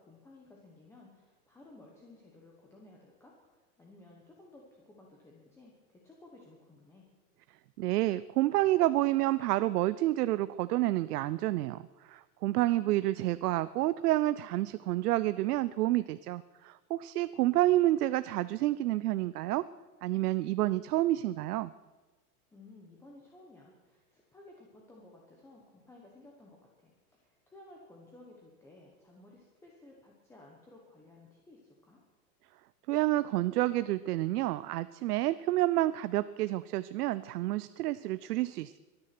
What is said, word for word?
곰팡이가 생기면 바로 멀칭 재료를 걷어내야 될까? 아니면 조금 더 두고 봐도 되는지 대처법이 좀 궁금해. 네, 곰팡이가 보이면 바로 멀칭 재료를 걷어내는 게 안전해요. 곰팡이 부위를 제거하고 토양을 잠시 건조하게 두면 도움이 되죠. 혹시 곰팡이 문제가 자주 생기는 편인가요? 아니면 이번이 처음이신가요? 음, 이번이 처음이야. 습하게 덮었던 것 같아서 곰팡이가 생겼던 것 같아. 토양을 건조하게 둘 때 작물이 스트레스를 받지 않도록 관리하는 팁이 있을까? 토양을 건조하게 둘 때는요, 아침에 표면만 가볍게 적셔주면 작물 스트레스를 줄일 수 있어요.